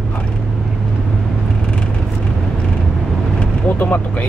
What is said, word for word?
はい、オートマとか